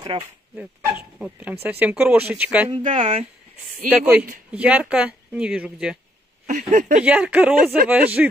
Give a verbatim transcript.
Вот прям совсем крошечка. Да. С такой вот... ярко, не вижу где, ярко-розовая жидкость.